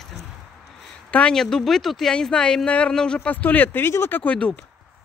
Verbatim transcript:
Таня, дубы тут, я не знаю, им, наверное, уже по сто лет. Ты видела, какой дуб?